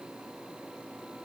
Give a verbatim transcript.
(no speech)